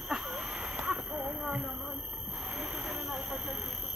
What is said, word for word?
Oo nga naman. Hindi ko sila nakapaglag dito.